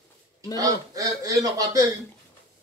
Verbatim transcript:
E, e, não papel.